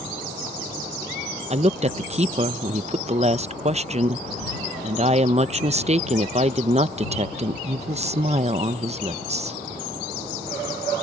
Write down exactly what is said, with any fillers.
I looked at the keeper when he put the last question, and I am much mistaken if I did not detect an evil smile on his lips.